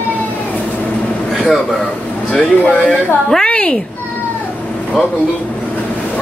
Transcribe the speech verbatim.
Hell no. Genuine. Rain. Uncle Luke.